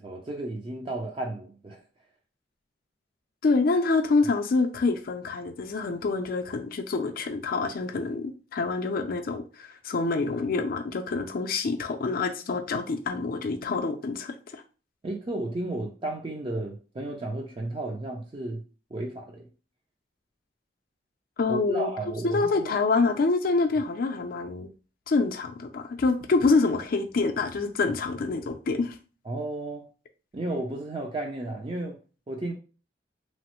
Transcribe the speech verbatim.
哦，这个已经到了按摩了。对，但它通常是可以分开的，只是很多人就会可能去做个全套啊，像可能台湾就会有那种什么美容院嘛，你就可能从洗头，然后一直到脚底按摩，就一套都完成这样。哎，可我听我当兵的朋友讲说，全套好像是违法的耶。呃，我不知道啊，我不知道在我我是台湾啊，但是在那边好像还蛮正常的吧，就就不是什么黑店啊，就是正常的那种店。哦，因为我不是很有概念啊，因为我听